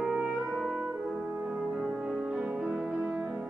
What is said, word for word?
(no speech)